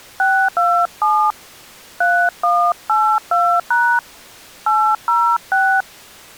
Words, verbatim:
(no speech)